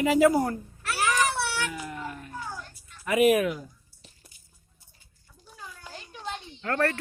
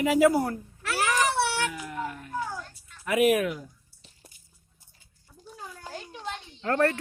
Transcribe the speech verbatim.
Nanyamun. Nah, Ariel. Apa itu?